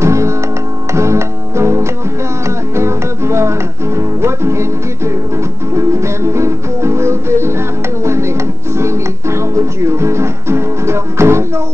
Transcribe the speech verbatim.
Though you're gonna have a burn, what can you do? And people will be laughing when they see me out with you. Well, I know